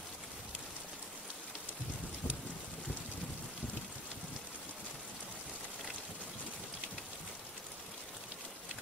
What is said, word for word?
(no speech)